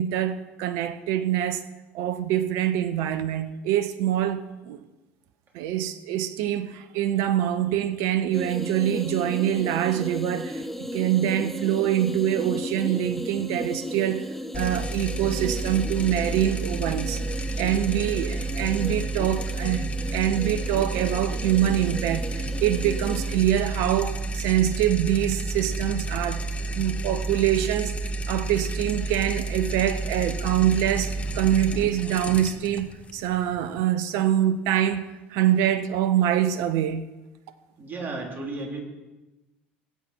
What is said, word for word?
interconnectedness of different environment. A small is- stream in the mountain can eventually join a large river and then flow into a ocean, linking terrestrial uh, ecosystem to marine ones. And we and we talk uh, and we talk about human impact. It becomes clear how sensitive these systems are. Mm, populations upstream can affect uh, countless communities downstream, uh, uh, sometime hundreds of miles away. Yeah, I truly agree.